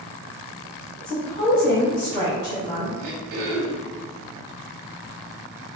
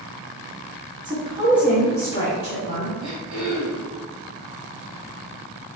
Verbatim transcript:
Supposing, strange one